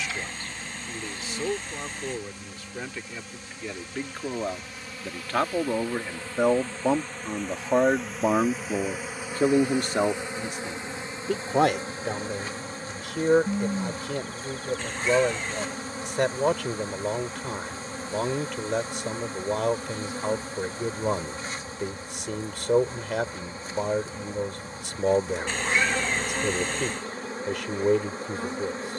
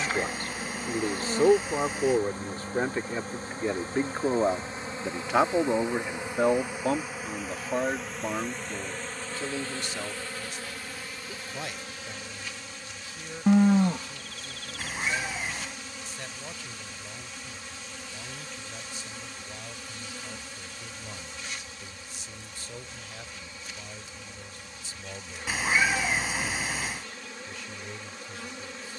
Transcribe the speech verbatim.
struck. He leaned so far forward in his frantic effort to get a big crow out that he toppled over and fell bump on the hard barn floor, killing himself instantly. Be quiet down there. Here, I can't do it well anymore. I sat watching them a long time, longing to let some of the wild things out for a good run. They seemed so unhappy, barred in those small dens. Still repeated as she waded through the woods.